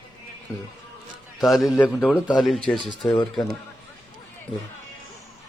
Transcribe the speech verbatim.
తాళీలు లేకుండా కూడా తాళీలు చేసిస్తాయి ఎవరికైనా.